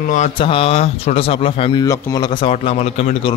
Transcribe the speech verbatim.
आजचा हा छोटासा आपला फॅमिली व्लॉग तुम्हाला कसा वाटला आम्हाला कमेंट करून